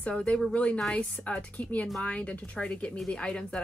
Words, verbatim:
So they were really nice uh, to keep me in mind and to try to get me the items that